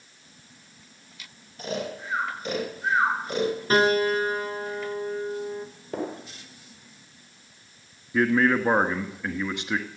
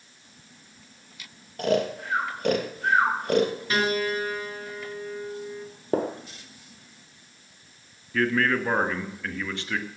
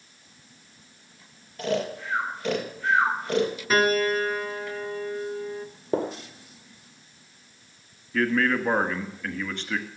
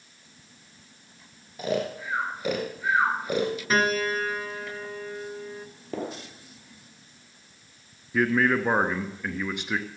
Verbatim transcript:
He had made a bargain, and he would stick